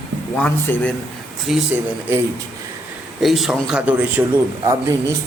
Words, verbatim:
one seven three seven eight এই সংখ্যা ধরে চলুন, আপনি নিশ্চয়